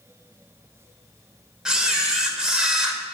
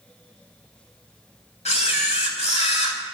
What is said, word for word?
(no speech)